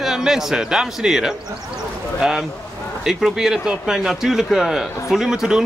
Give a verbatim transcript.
Uh, mensen, dames en heren. Uh, ik probeer het op mijn natuurlijke volume te doen.